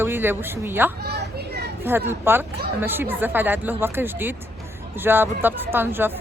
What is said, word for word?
لي شويه في هذا البارك. ماشي بزاف على عاد له باقي جديد، جا بالضبط في طنجة